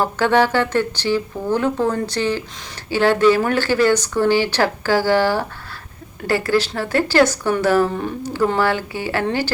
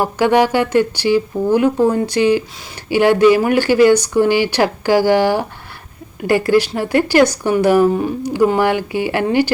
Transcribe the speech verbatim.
మొక్కదాకా తెచ్చి పూలు పూంచి ఇలా దేవుళ్ళకి వేసుకుని చక్కగా డెకరేషన్ అయితే చేసుకుందాం. గుమ్మాలకి అన్నీ